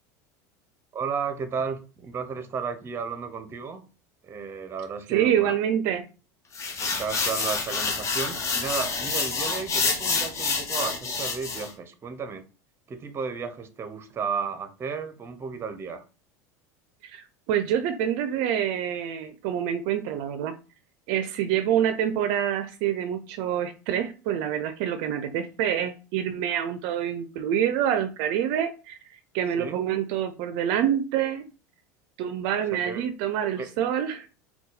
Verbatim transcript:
Hola, ¿qué tal? Un placer estar aquí hablando contigo. Eh, la verdad es que, Sí, bueno, igualmente. estaba esperando a esta conversación. Y nada, mira, el día de hoy quería comentarte un poco acerca de viajes. Cuéntame, ¿qué tipo de viajes te gusta hacer? Pon un poquito al día. Pues yo depende de cómo me encuentre, la verdad. Eh, si llevo una temporada así de mucho estrés, pues la verdad es que lo que me apetece es irme a un todo incluido al Caribe, que me lo ¿Sí? pongan todo por delante, O sea tumbarme que, allí, tomar el que- sol.